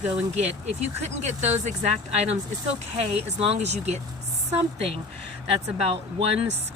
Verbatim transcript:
go and get. If you couldn't get those exact items, it's okay as long as you get something that's about one